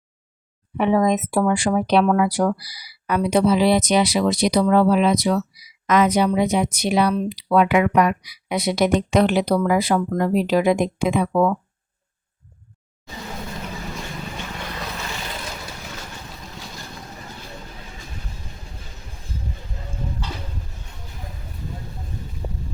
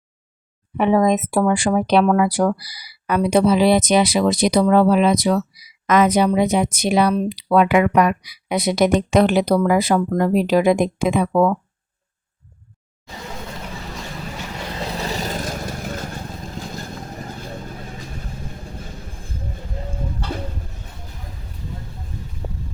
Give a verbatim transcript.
Hello guys, তোমরা সবাই কেমন আছো? আমি তো ভালোই আছি, আশা করছি তোমরাও ভালো আছো। আজ আমরা যাচ্ছিলাম ওয়াটার পার্ক, আর সেটা দেখতে হলে তোমরা সম্পূর্ণ ভিডিওটা দেখতে থাকো।